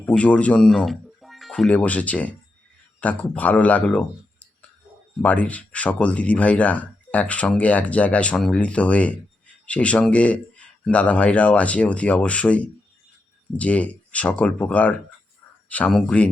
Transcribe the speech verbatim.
পুজোর জন্য খুলে বসেছে, তা খুব ভালো লাগলো। বাড়ির সকল দিদিভাইরা একসঙ্গে এক জায়গায় সম্মিলিত হয়ে, সেই সঙ্গে দাদাভাইরাও আছে অতি অবশ্যই, যে সকল প্রকার সামগ্রী